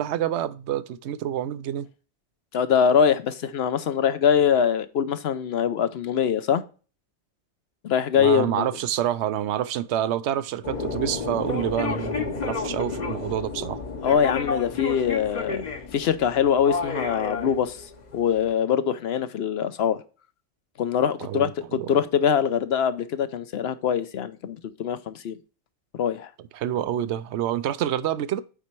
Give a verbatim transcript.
حاجه بقى ب تلتمية اربعمية جنيه. اه ده رايح، بس احنا مثلا رايح جاي قول مثلا هيبقى تمنمية صح؟ رايح جاي. ما ما اعرفش الصراحه، انا ما اعرفش، انت لو تعرف شركات اتوبيس فقول لي بقى، انا ما اعرفش قوي في الموضوع ده بصراحه. اه يا عم ده في في شركة حلوة قوي اسمها بلو باص، وبرضه احنا هنا في الأسعار. كنا روح كنت طب رحت كنت حلو. رحت بيها الغردقة قبل كده، كان سعرها كويس يعني، كان ب تلتمية وخمسين رايح. طب حلو قوي، ده حلو قوي. انت رحت الغردقه قبل كده؟